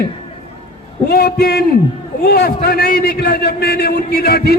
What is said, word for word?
वो दिन वो हफ्ता नहीं निकला जब मैंने उनकी लाठी